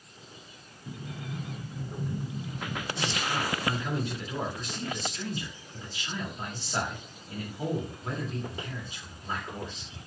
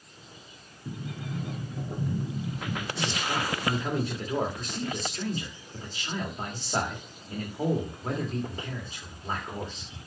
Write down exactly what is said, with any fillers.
On coming to the door, perceived a stranger with a child by his side in an old, weather-beaten carriage with a black horse.